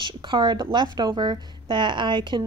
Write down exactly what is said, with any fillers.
card left over that I can